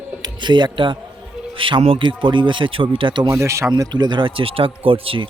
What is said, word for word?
সেই একটা সামগ্রিক পরিবেশের ছবিটা তোমাদের সামনে তুলে ধরার চেষ্টা করছি।